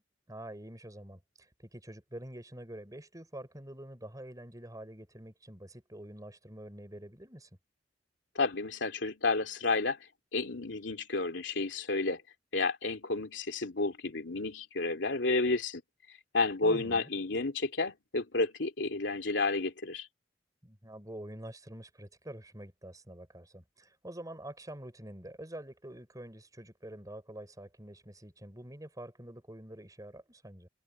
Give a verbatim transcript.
Ha, iyiymiş o zaman. Peki çocukların yaşına göre beş duyu farkındalığını daha eğlenceli hale getirmek için basit bir oyunlaştırma örneği verebilir misin? Tabii, mesela çocuklarla sırayla "En ilginç gördüğün şeyi söyle." veya "En komik sesi bul." gibi minik görevler verebilirsin. Yani bu Hı oyunlar hı. ilgilerini çeker ve pratiği eğlenceli hale getirir. Ya bu oyunlaştırılmış pratikler hoşuma gitti aslına bakarsan. O zaman akşam rutininde özellikle uyku öncesi çocukların daha kolay sakinleşmesi için bu mini farkındalık oyunları işe yarar mı sence?